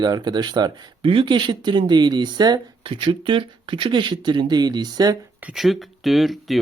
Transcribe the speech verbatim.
arkadaşlar. Büyük eşittirin değili ise küçüktür. Küçük eşittirin değili ise küçüktür diyor.